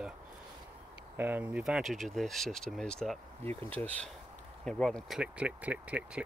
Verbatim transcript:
And the advantage of this system is that you can just, you know, rather than click, click, click, click, click,